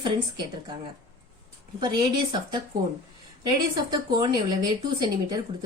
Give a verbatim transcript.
Friends கேட்டிருக்காங்க. இப்ப radius of the cone radius of the cone எவ்வளவு? டூ சென்டிமீட்டர் கொடுத்து